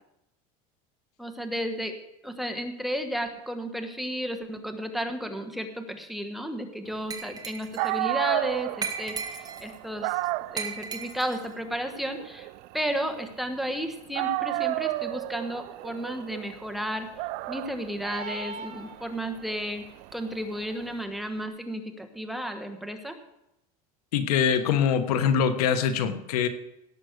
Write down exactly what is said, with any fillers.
O sea, desde, o sea, entré ya con un perfil, o sea, me contrataron con un cierto perfil, ¿no? De que yo, o sea, tengo estas habilidades, este, estos eh, certificados, esta preparación, pero estando ahí siempre, siempre estoy buscando formas de mejorar mis habilidades, formas de contribuir de una manera más significativa a la empresa. Y que, como por ejemplo, ¿qué has hecho? ¿Qué,